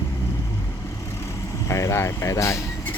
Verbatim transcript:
ไปได้ไปได้